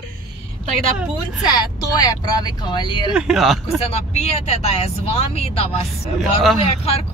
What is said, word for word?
Tako da punce, to je pravi kavalir, ja. Ko se napijete, da je z vami, da vas varuje kar